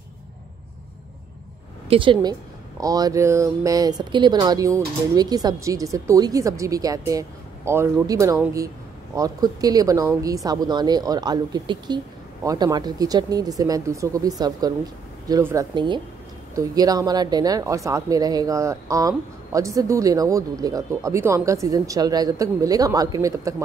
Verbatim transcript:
Kitchen में और मैं सबके लिए बना रही हूँ नेनुए की सब्ज़ी, जिसे तोरी की सब्ज़ी भी कहते हैं, और रोटी बनाऊँगी। और ख़ुद के लिए बनाऊँगी साबुदाने और आलू की टिक्की और टमाटर की चटनी, जिसे मैं दूसरों को भी सर्व करूँगी जो लोग व्रत नहीं है। तो ये रहा हमारा डिनर, और साथ में रहेगा आम, और जिसे दूध लेना वो दूध लेगा। तो अभी तो आम का सीज़न चल रहा है, जब तक मिलेगा मार्केट में तब तक